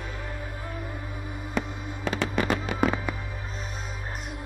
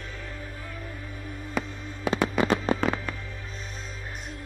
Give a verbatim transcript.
(no speech)